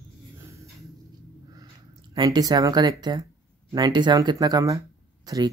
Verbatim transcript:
ninety seven का देखते हैं, नाइन्टी सेवन कितना कम है, थ्री